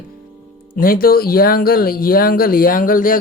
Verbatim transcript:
नहीं तो ये एंगल ये एंगल ये एंगल दिया